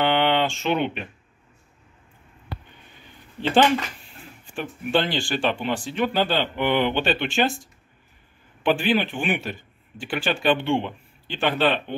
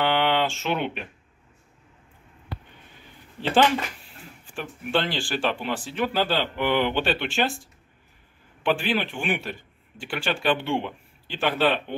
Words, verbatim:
шурупе. И там дальнейший этап у нас идет. Надо вот эту часть подвинуть внутрь, где крыльчатка обдува. И тогда